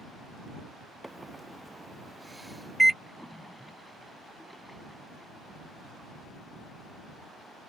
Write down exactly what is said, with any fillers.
(no speech)